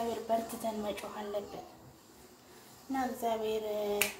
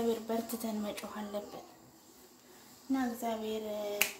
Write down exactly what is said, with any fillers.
እግዚአብሔር በርትተን መጮህ አለብን እና እግዚአብሔር